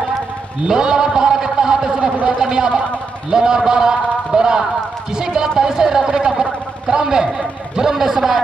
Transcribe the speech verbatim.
लोलर बारह के तहत इसमें फुटबॉल का नियम लोलर बारह द्वारा किसी गलत तरह से रोकने का क्रम में जुर्म में समय